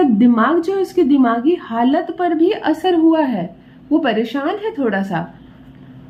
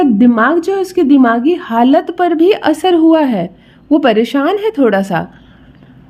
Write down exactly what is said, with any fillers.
दिमाग जो है उसकी दिमागी हालत पर भी असर हुआ है, वो परेशान है थोड़ा सा।